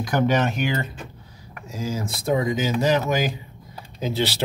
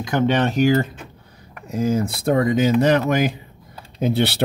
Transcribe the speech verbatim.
Come down here and start it in that way and just start